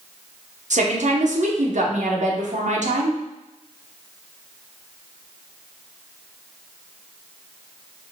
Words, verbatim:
Second time this week you've got me out of bed before my time.